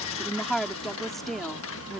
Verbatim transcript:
but in the heart of Douglas Dale, where